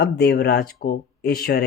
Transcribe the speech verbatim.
अब देवराज को ऐश्वर्य